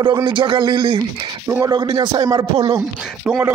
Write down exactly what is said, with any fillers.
dog ni joga lili, lungo dog ni Nyasaye mar polo, lungo